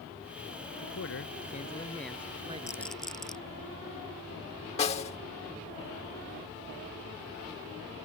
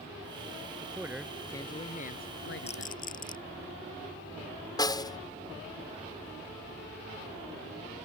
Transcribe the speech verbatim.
Recorder, cancel enhance, light effect.